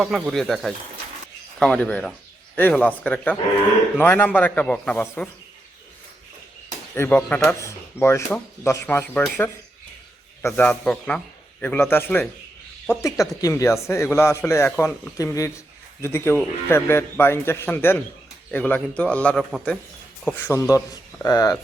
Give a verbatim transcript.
বকনা ঘুরিয়ে দেখাই খামারি ভাইরা। এই হলো আজকের একটা নয় নাম্বার একটা বকনা বাছুর। এই বকনাটার বয়সও দশ মাস বয়সের একটা জাত বকনা। এগুলাতে আসলে প্রত্যেকটাতে কিমরি আছে। এগুলা আসলে এখন কিমরির যদি কেউ ট্যাবলেট বা ইনজেকশন দেন, এগুলা কিন্তু আল্লাহর রহমতে খুব সুন্দর